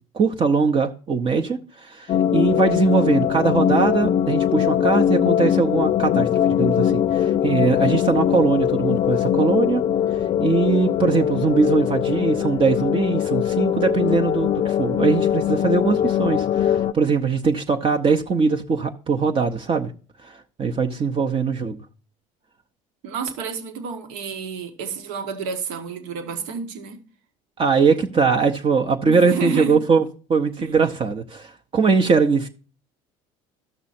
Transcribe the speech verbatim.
curta, longa ou média, e vai desenvolvendo. Cada rodada a gente puxa uma carta e acontece alguma catástrofe, digamos assim. É, a gente está numa colônia, todo mundo conhece essa colônia, e, por exemplo, os zumbis vão invadir, são dez zumbis, são cinco, dependendo do, do que for. Aí a gente precisa fazer algumas missões. Por exemplo, a gente tem que estocar dez comidas por, ra- por rodada, sabe? Aí vai desenvolvendo o jogo. Nossa, parece muito bom. E esse de longa duração, ele dura bastante, né? Aí é que tá. É, tipo, a primeira vez que a gente jogou foi, foi muito engraçada. Como a gente era